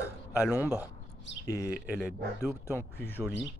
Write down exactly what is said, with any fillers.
à l'ombre et elle est d'autant plus jolie.